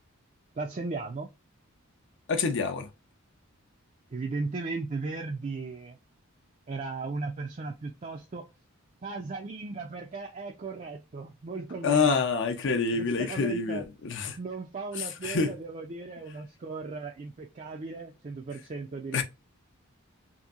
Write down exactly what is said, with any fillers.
L'accendiamo? Accendiamola. Evidentemente Verdi era una persona piuttosto casalinga perché è corretto, molto bene. Ah, incredibile, incredibile. Onestamente non fa una piega, devo dire, è una score impeccabile, cento per cento direi.